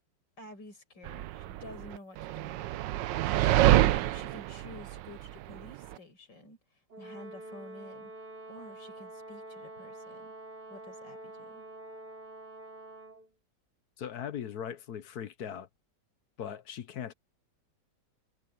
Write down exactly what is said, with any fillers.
Abby's scared. She doesn't know what to do. She can choose to go to the police station and hand the phone in, or she can speak to the person. What does Abby do? So Abby is rightfully freaked out, but she can't